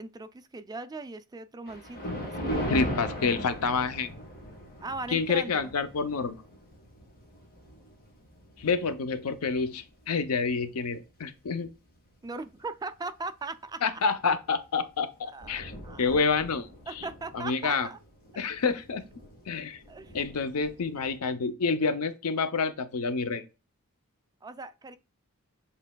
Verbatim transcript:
entró que es que Yaya y este otro mancito. En el pastel faltaba G. Ah, van ¿Quién cree que va a entrar por Norma? Ve por, ve por peluche. Ay, ya dije quién era. Norma. Qué hueva, no. Amiga. Entonces, sí, mágicamente. Y el viernes, ¿quién va por Alta? Pues ya mi rey. O sea, cari